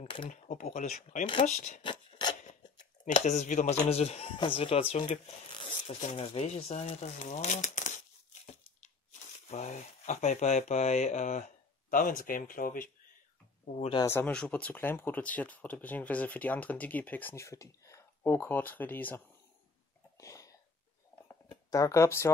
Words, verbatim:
Und ob auch alles schon reinpasst. Nicht, dass es wieder mal so eine Situation gibt. Ich weiß gar nicht mehr, welche Seite das war. Bei, ach, bei, bei, bei äh, Darwin's Game, glaube ich. Wo der Sammelschuber zu klein produziert wurde, beziehungsweise für die anderen Digipacks, nicht für die O-Card-Release. Da gab es ja